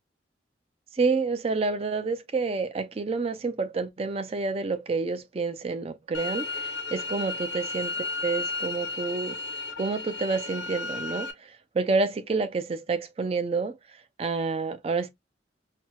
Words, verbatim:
Sí, o sea, la verdad es que aquí lo más importante, más allá de lo que ellos piensen o crean, es cómo tú te sientes, cómo tú cómo tú te vas sintiendo, ¿no? Porque ahora sí que la que se está exponiendo, ah, ahora